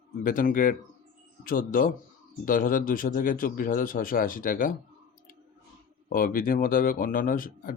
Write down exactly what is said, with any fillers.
বেতন গ্রেড চোদ্দো, দশ হাজার দুশো থেকে চব্বিশ হাজার ছশো আশি টাকা ও বিধি মোতাবেক অন্যান্য